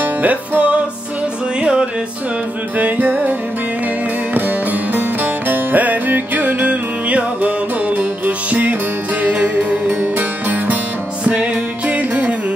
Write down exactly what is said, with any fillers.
Vefasız yâre sözü değer mi? Her günüm yalan oldu şimdi.